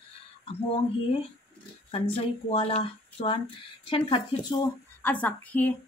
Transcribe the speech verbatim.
angong hi kan zai kuala chuan then khat hi chu a zak hi